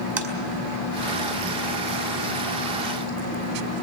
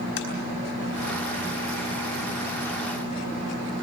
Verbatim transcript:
(no speech)